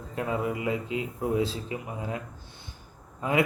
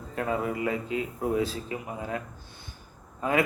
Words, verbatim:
കിണറുകളിലേക്ക് പ്രവേശിക്കും. അങ്ങനെ അങ്ങനെ